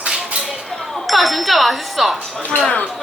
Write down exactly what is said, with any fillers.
오빠 진짜 맛있어. 응.